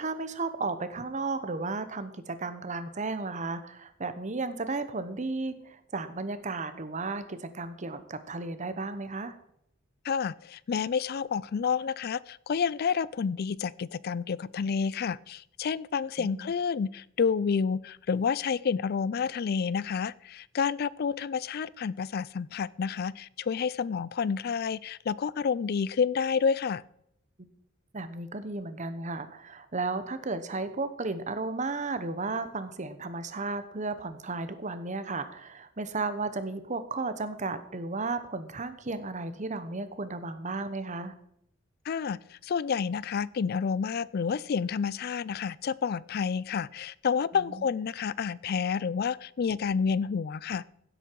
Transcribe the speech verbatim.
ถ้าไม่ชอบออกไปข้างนอกหรือว่าทำกิจกรรมกลางแจ้งล่ะคะแบบนี้ยังจะได้ผลดีจากบรรยากาศหรือว่ากิจกรรมเกี่ยวกับกับทะเลได้บ้างไหมคะค่ะแม้ไม่ชอบออกข้างนอกนะคะก็ยังได้รับผลดีจากกิจกรรมเกี่ยวกับทะเลค่ะเช่นฟังเสียงคลื่นดูวิวหรือว่าใช้กลิ่นอโรมาทะเลนะคะการรับรู้ธรรมชาติผ่านประสาทสัมผัสนะคะช่วยให้สมองผ่อนคลายแล้วก็อารมณ์ดีขึ้นได้ด้วยค่ะ แบบนี้ก็ดีเหมือนกันค่ะแล้วถ้าเกิดใช้พวกกลิ่นอโรมาหรือว่าฟังเสียงธรรมชาติเพื่อผ่อนคลายทุกวันเนี่ยค่ะไม่ทราบว่าจะมีพวกข้อจำกัดหรือว่าผลข้างเคียงอะไรที่เราเนี่ยควรระวังบ้างไหมคะค่ะส่วนใหญ่นะคะกลิ่นอโรมาหรือว่าเสียงธรรมชาตินะคะจะปลอดภัยค่ะแต่ว่าบางคนนะคะอาจแพ้หรือว่ามีอาการเวียนหัวค่ะ